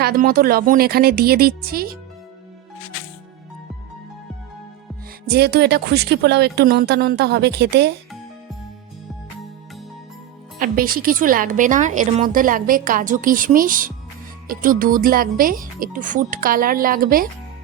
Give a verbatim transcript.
স্বাদ মতো লবণ এখানে দিয়ে দিচ্ছি। যেহেতু এটা খুশকি পোলাও একটু নোনতা নোনতা হবে খেতে, আর বেশি কিছু লাগবে না। এর মধ্যে লাগবে কাজু কিশমিশ, একটু দুধ লাগবে, একটু ফুড কালার লাগবে,